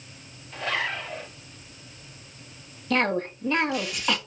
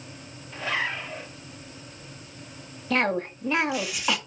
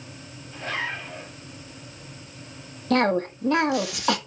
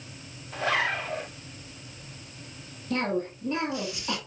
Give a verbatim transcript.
No, no.